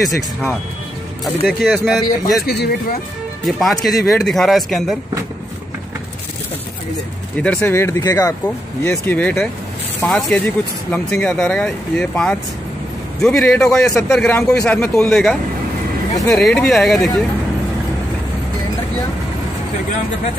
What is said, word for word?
Six हाँ अभी देखिए इसमें ये पाँच के जी वेट हुआ, ये पाँच के जी वेट दिखा रहा है इसके अंदर। इधर से वेट दिखेगा आपको, ये इसकी वेट है पाँच के जी कुछ लमसिंग आता रहेगा। ये पाँच जो भी रेट होगा ये सत्तर ग्राम को भी साथ में तोल देगा। इसमें रेट भी आएगा देखिए।